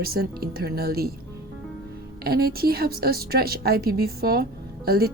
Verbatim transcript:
person internally. N A T helps us stretch I P v four a little